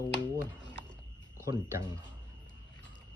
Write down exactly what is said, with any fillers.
โอ้ข้นจัง